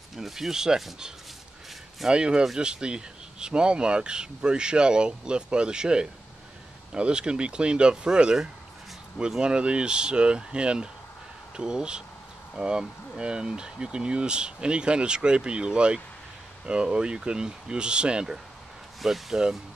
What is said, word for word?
in a few seconds. Now you have just the small marks, very shallow, left by the shave. Now this can be cleaned up further with one of these uh, hand tools, um, and you can use any kind of scraper you like, uh, or you can use a sander. But um,